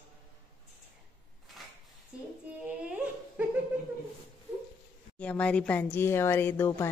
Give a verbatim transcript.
ये हमारी भांजी है और ये दो भांजी